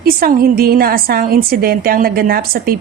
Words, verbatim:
Isang hindi inaasahang insidente ang naganap sa T